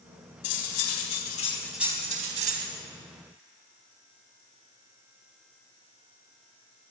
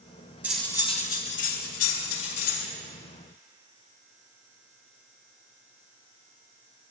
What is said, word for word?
(no speech)